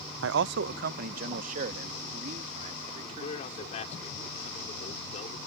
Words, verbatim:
I also accompanied General Sheridan. We put it on the basket.